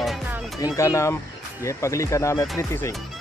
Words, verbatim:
इनका नाम, ये पगली का नाम है प्रीति सिंह।